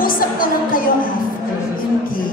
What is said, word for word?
Usap na lang kayo after, okay?